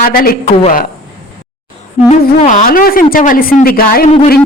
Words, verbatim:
బాధలెక్కువ. నువ్వు ఆలోచించవలసింది గాయం గురించి